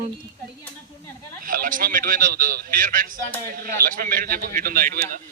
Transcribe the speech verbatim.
లక్ష్మణ ఎటువైందా dear friends లక్ష్మణ madam చెప్పు ఇటు ఉందా ఇటువైందా